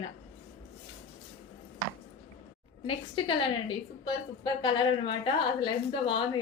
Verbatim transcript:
Next colour అండి, super super colour అనమాట. అసలు ఎంత బాగుంది